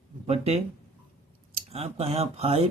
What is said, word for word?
बटे आपका यहाँ फाइव